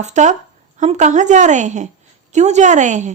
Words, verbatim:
आफ़ताब, हम कहाँ जा रहे हैं? क्यों जा रहे हैं?